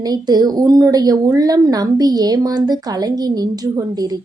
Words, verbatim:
நினைத்து உன்னுடைய உள்ளம் நம்பி ஏமாந்து கலங்கி நின்று கொண்டிருக்கிறது.